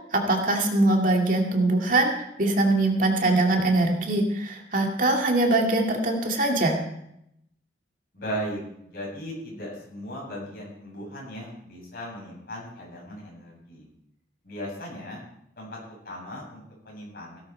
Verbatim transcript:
Apakah semua bagian tumbuhan bisa menyimpan cadangan energi, atau hanya bagian tertentu saja? Baik, jadi tidak semua bagian tumbuhan ya bisa menyimpan cadangan energi. Biasanya, tempat utama untuk penyimpanan